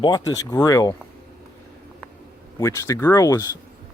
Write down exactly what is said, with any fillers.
Bought this grill, which the grill was